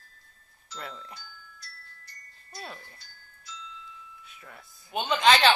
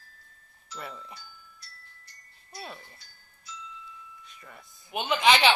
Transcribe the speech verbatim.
Really? Really? Stress. Well, look, I got